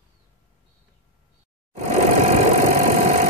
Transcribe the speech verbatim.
(no speech)